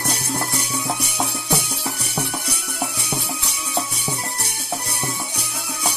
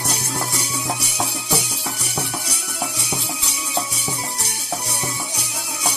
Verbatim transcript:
(no speech)